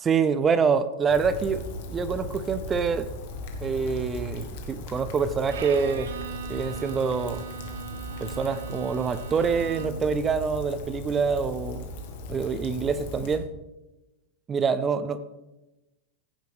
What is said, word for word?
Sí, bueno, la verdad es que yo, yo conozco gente, eh, que- conozco personajes que vienen siendo personas como los actores norteamericanos de las películas o, o ingleses también. Mira, no, no.